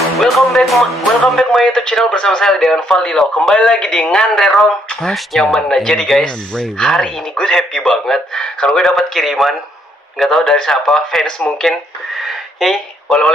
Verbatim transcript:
Welcome back, welcome back my YouTube channel bersama saya dengan Valdilo. Kembali lagi di Nganrerong yang mana. Jadi guys, hari ini gue happy banget karena gue dapat kiriman, nggak tahu dari siapa, fans mungkin. Nih, oleh-oleh